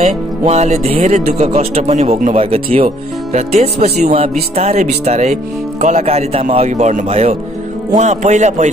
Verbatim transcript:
उहाँले धेरै दुःख कष्ट पनि भोग्नु भएको थियो र त्यसपछि उहाँ बिस्तारै बिस्तारै कलाकारितामा अघि बढ्नु भयो। उहाँ पहिला पहिला